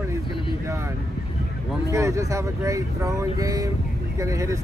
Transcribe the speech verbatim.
He's going to be done. One he's going to just have a great throwing game. He's going to hit his